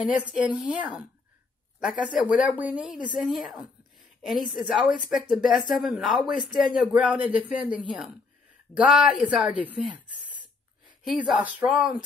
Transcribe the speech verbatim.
And it's in him. Like I said, whatever we need is in him. And he says, always expect the best of him and always stand your ground in defending him. God is our defense. He's our strong